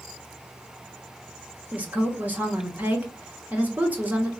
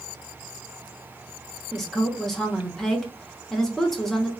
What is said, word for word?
His coat was hung on a peg, and his boots was on the